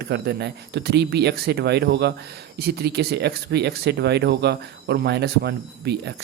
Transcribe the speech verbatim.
कर देना है। तो थ्री भी एक्स से डिवाइड होगा, इसी तरीके से एक्स भी एक्स से डिवाइड होगा और माइनस वन भी एक्स